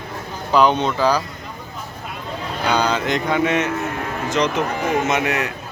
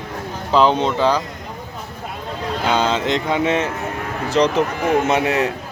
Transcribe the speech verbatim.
পাও মোটা। আর এখানে যত মানে